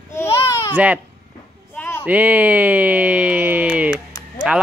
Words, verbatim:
Z. Z. Kalau